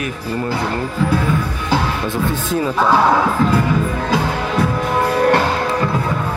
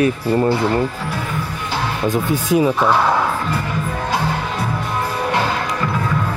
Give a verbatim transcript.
Não manjo muito, mas oficina, tá?